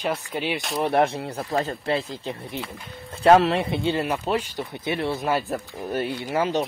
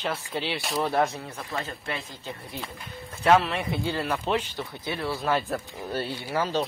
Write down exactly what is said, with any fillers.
Сейчас, скорее всего, даже не заплатят пять этих гривен. Хотя мы ходили на почту, хотели узнать, за... и нам должны